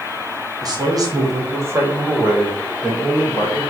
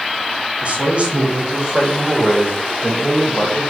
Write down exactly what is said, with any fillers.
The slowest movement of a frightened boy, then only by